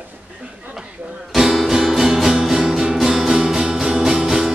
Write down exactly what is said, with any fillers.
(no speech)